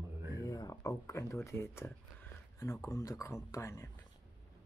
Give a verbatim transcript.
Ja, ook en door dit. En ook omdat ik gewoon pijn heb.